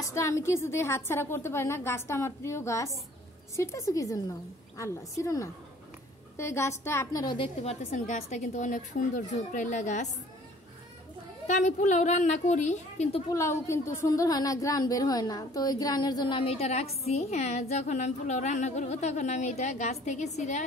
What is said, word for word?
গাছটা আমি কিছুতেই হাতছাড়া করতে পারি না, গাছটা আমার প্রিয় গাছ। ছিটতেছে কি জন্য আল্লাহ ছিড়ো না। তো এই গাছটা আপনারাও দেখতে পারতেছেন, গাছটা কিন্তু অনেক সুন্দর ঝোপড়াইলা গাছ। তো আমি পোলাও রান্না করি, কিন্তু পোলাও কিন্তু সুন্দর হয় না, গ্রান বের হয় না। তো ওই গ্রানের জন্য আমি এটা রাখছি। হ্যাঁ, যখন আমি পোলাও রান্না করবো তখন আমি এটা গাছ থেকে ছিঁড়ে